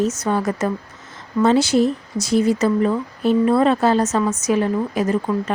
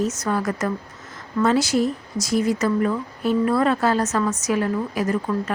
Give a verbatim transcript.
స్వాగతం. మనిషి జీవితంలో ఎన్నో రకాల సమస్యలను ఎదుర్కొంటాడు.